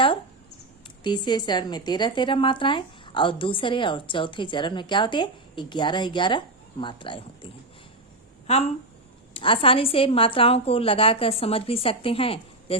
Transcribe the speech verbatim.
और तीसरे चरण में तेरह तेरह मात्राएं और दूसरे और चौथे चरण में क्या होते हैं, ग्यारह ग्यारह मात्राएं होती हैं। हम आसानी से मात्राओं को लगाकर समझ भी सकते हैं।